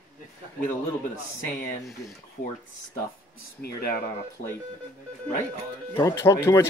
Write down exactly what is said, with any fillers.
with a little bit of sand and quartz stuff smeared out on a plate, right? Don't talk too much